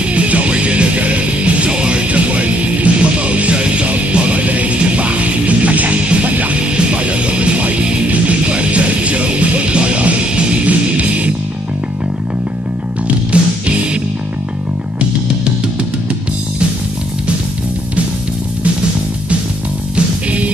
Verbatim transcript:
(no speech)